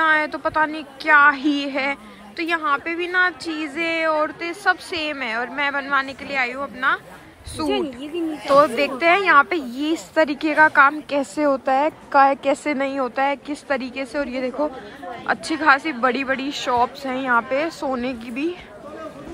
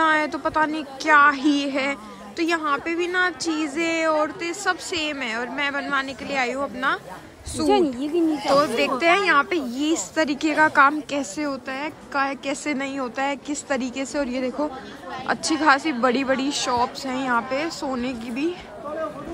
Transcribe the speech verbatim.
आए तो पता नहीं क्या ही है। तो यहाँ पे भी ना चीजें औरतें सब सेम है और मैं बनवाने के लिए आई हूँ अपना सूट। तो देखते हैं यहाँ पे ये इस तरीके का काम कैसे होता है, कैसे नहीं होता है, किस तरीके से। और ये देखो अच्छी खासी बड़ी बड़ी शॉप्स हैं यहाँ पे सोने की भी।